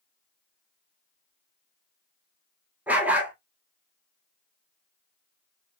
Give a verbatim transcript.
(no speech)